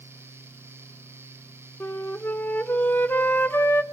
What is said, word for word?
(no speech)